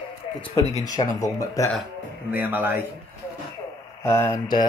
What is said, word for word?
it's putting in Shannon Volmet better than the M L A, and uh,